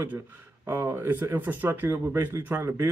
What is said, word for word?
Uh, it's an infrastructure that we're basically trying to build.